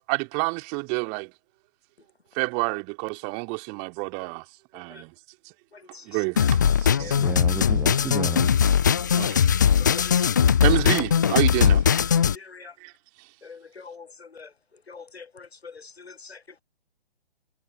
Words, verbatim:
I the plan show them like February because I won't go see my brother um, grave. Yeah, I'll be, I'll still be around. M Z, how you doing now?